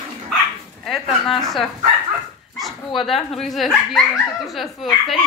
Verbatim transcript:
Это наша Шкода, рыжая с белым. Тут уже освоилась.